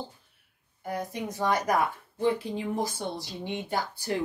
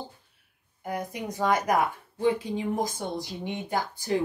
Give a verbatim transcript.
uh, things like that. Working your muscles, you need that too.